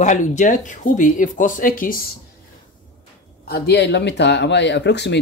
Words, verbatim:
waxa lu jack hubi if cos x haddii ay la mid tahay ama ay approximate